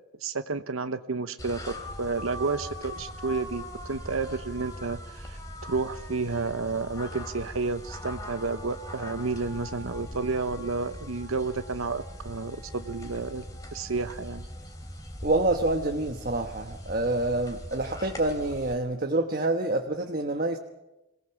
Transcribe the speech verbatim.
السكن كان عندك فيه مشكلة. طب الأجواء الشتو- الشتوية دي كنت أنت قادر إن أنت تروح فيها آه، أماكن سياحية وتستمتع بأجواء آه، ميلان مثلا أو إيطاليا، ولا الجو ده كان عائق آه، قصاد ال- السياحة يعني؟ والله سؤال جميل صراحة. أه الحقيقة أني يعني تجربتي هذه أثبتت لي أن ما